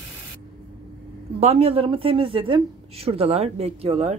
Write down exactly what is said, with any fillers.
Bamyalarımı temizledim. Şuradalar, bekliyorlar.